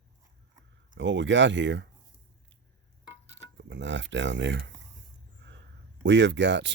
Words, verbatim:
And what we got here, put my knife down there, we have got